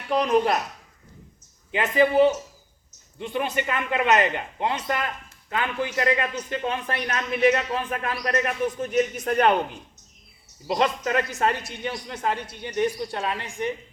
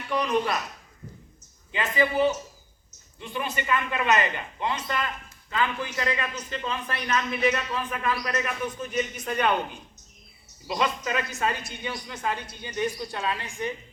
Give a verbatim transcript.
कौन होगा, कैसे वो दूसरों से काम करवाएगा, कौन सा काम कोई करेगा तो उसके कौन सा इनाम मिलेगा, कौन सा काम करेगा तो उसको जेल की सजा होगी। बहुत तरह की सारी चीजें उसमें, सारी चीजें देश को चलाने से